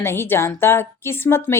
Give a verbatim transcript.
नहीं जानता किस्मत में